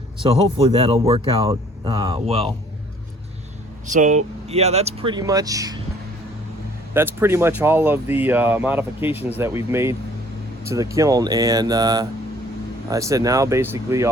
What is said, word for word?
So hopefully that'll work out uh, well. So yeah, that's pretty much that's pretty much all of the uh, modifications that we've made to the kiln. And uh, I said now basically